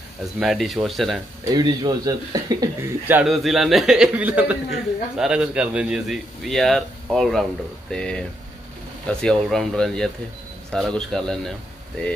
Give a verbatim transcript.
मैं dish washer है, ये भी डिश वॉशर झाड़ू असी लाने सारा कुछ कर दें जी असी वी आर ऑल राउंडर ते असी ऑल राउंडर हैं जी इत्थे सारा कुछ कर लैंदे